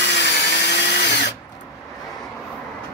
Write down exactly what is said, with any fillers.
(no speech)